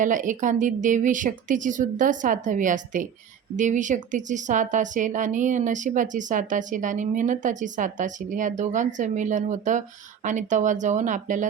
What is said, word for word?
त्याला एखादी देवी शक्तीची सुद्धा साथ हवी असते. देवी शक्तीची साथ असेल आणि नशिबाची साथ असेल आणि मेहनताची साथ असेल, ह्या दोघांचं मिलन होतं आणि तेव्हा जाऊन आपल्याला